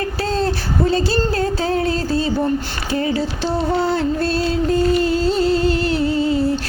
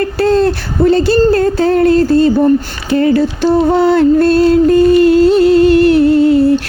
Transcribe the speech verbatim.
ഉലകിൻ്റെ തെളിദീപം കെടുത്തുവാൻ വേണ്ടി